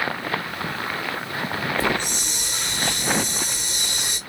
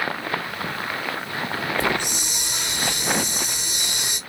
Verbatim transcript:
(no speech)